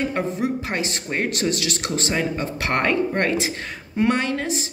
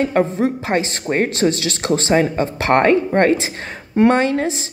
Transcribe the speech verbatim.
of root pi squared, so it's just cosine of pi, right? Minus